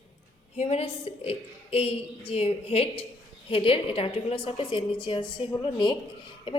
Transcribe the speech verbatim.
humerus এই যে head হেডের এটা আর্টিকুলার সারফেস, এর নিচে আছে হলো নেক এবং